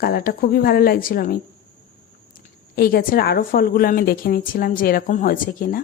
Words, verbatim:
কালারটা খুবই ভালো লাগছিল। আমি এই গাছের আরও ফলগুলো আমি দেখে নিচ্ছিলাম যে এরকম হয়েছে কিনা।